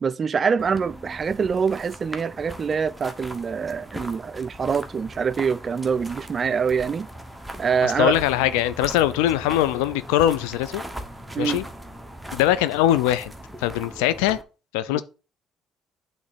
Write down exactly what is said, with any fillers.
بس مش عارف انا ب- الحاجات اللي هو بحس ان هي الحاجات اللي هي بتاعت ال- ال- الحارات ومش عارف ايه والكلام ده ما بتجيش معايا قوي يعني. آه اصل اقول انا لك على حاجه، انت مثلا لو بتقول ان محمد رمضان بيكرر مسلسلاته، ماشي، مم. ده بقى كان اول واحد، فمن ساعتها في ألفين